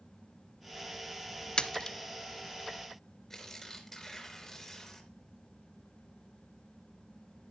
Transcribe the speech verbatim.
(no speech)